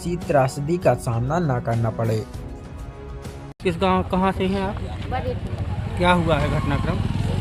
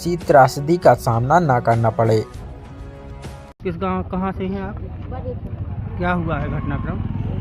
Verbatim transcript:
किसी त्रासदी का सामना ना करना पड़े। किस गांव कहाँ से हैं आप? क्या हुआ है घटनाक्रम?